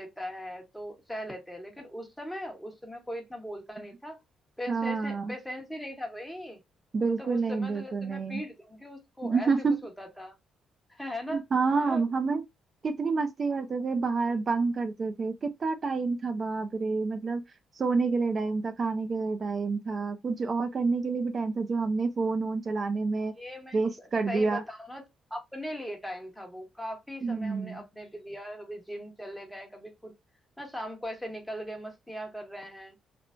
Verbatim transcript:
देता है तो सह लेते हैं, लेकिन उस समय उस समय कोई इतना बोलता नहीं था। पेशेंस हाँ पेशेंस ही नहीं था भाई। मतलब बिल्कुल उस नहीं, समय तो बिल्कुल जैसे मैं नहीं। पीट दूंगी उसको, ऐसे कुछ होता था। है ना। हाँ, हमें कितनी मस्ती करते थे, बाहर बंक करते थे, कितना टाइम था बाप रे। मतलब सोने के लिए टाइम था, खाने के लिए टाइम था, कुछ और करने के लिए भी टाइम था, जो हमने फोन वोन चलाने में ये मैं वेस्ट कर सही दिया। बताऊं ना, अपने लिए टाइम था वो, काफी समय हमने हम्म। अपने पे दिया। कभी जिम चले गए, कभी खुद ना शाम को ऐसे निकल गए, मस्तियां कर रहे हैं।